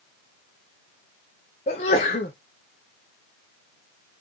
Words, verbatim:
(no speech)